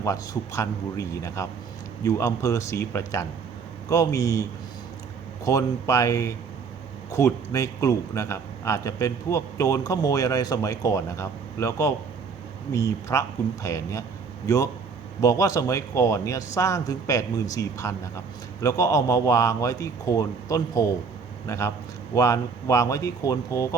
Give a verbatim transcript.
จังหวัดสุพรรณบุรีนะครับอยู่อำเภอศรีประจันก็มีคนไปขุดในกลุ่มนะครับอาจจะเป็นพวกโจรขโมยอะไรสมัยก่อนนะครับแล้วก็มีพระขุนแผนเนี้ยเยอะบอกว่าสมัยก่อนเนี่ยสร้างถึง แปดหมื่นสี่พัน นะครับแล้วก็เอามาวางไว้ที่โคนต้นโพนะครับวางวางไว้ที่โคนโพก็